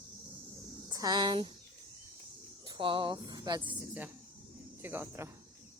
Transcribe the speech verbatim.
ten, twelve بعد ستة تقاطره